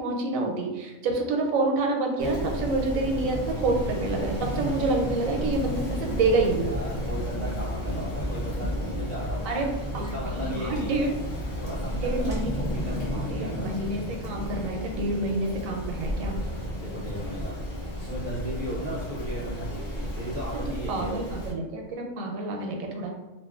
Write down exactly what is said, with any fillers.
पहुँच ही ना होती। जब से तूने फ़ोन उठाना बंद किया ना, तब से मुझे तेरी नीयत में खोट लगने लगा है। तब से मुझे लगने लगा है कि ये बंदा पैसे देगा ही नहीं। अरे बाप रे! यार डेढ़ डेढ़ महीने से डेढ़ महीने से काम कर रहा है क्या? डेढ़ महीने से काम कर रहा है क्या? देखो डेढ़ महीना उसमें दस दिन भी हो ना उसको क्लियर करना चाहिए। मेरी तो तू आउट ही है। पागल-वागल है क्या? तेरा पागल-वागल है क्या थोड़ा?